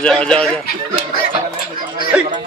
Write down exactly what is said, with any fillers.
आजा आजा आजा